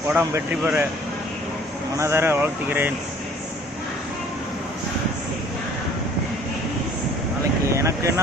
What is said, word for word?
படம் வெற்றி பெற மனதார வாழ்த்துகிறேன். நாளைக்கு எனக்கு என்ன